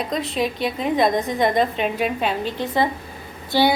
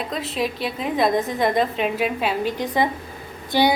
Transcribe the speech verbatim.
Like और share किया करें ज़्यादा से ज़्यादा फ्रेंड्स एंड फैमिली के साथ।